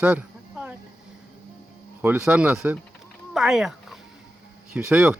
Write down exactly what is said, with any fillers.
Muhtar. Hulusan nasıl? Baya. Kimse yok